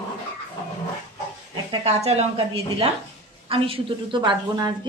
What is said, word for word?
একটা কাঁচা লঙ্কা দিয়ে দিলাম। আমি সুতো টুতো বাঁধবো না আজকে।